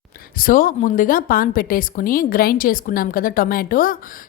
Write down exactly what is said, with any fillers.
so ముందుగా pan పెట్టేసుకుని grind చేసుకున్నాం కదా టొమాటో,